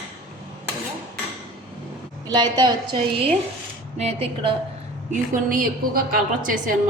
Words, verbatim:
ఇలా అయితే వచ్చాయి. నేనైతే ఇక్కడ ఇవి కొన్ని ఎక్కువగా కలర్ వచ్చేసాయి అన్నమాట.